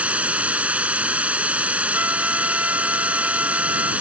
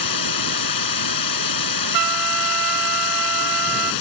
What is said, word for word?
(no speech)